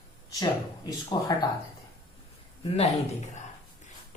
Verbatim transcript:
चलो इसको हटा देते, नहीं दिख रहा।